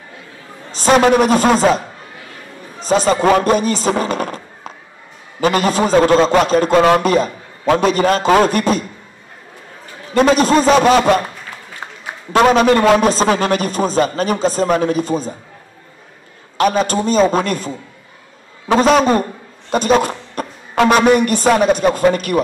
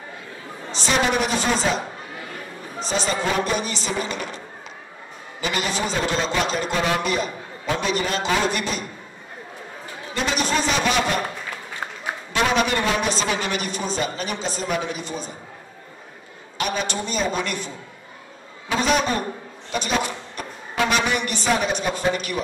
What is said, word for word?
Sema nimejifunza. Sasa kuambia nyinyi semeni nimejifunza kutoka kwake. Alikuwa anawaambia, mwambie jina lako wewe vipi? Nimejifunza hapa hapa. Ndio maana mimi nimwambia semeni nimejifunza na nyinyi mkasema nimejifunza. Anatumia ubunifu. Ndugu zangu, katika mambo mengi sana katika kufanikiwa